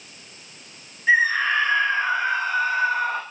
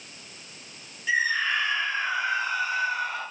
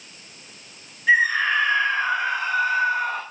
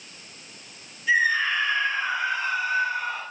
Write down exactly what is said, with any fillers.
(no speech)